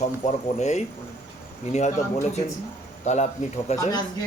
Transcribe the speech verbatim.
সম্পর্ক নেই, ইনি হয়তো বলেছেন, তাহলে আপনি ঠকেছেন।